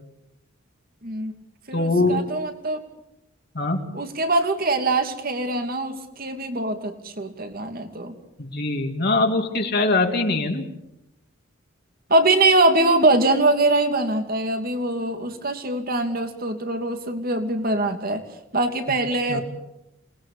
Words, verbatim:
हम्म, फिर तो उसका तो मतलब हाँ उसके बाद वो कैलाश खेर है ना, उसके भी बहुत अच्छे होते हैं गाने तो। जी, हाँ अब उसके शायद आते ही नहीं है ना। अभी नहीं, अभी वो भजन वगैरह ही बनाता है अभी वो। उसका शिव तांडव स्तोत्र और वो सब भी अभी बनाता है। बाकी पहले अच्छा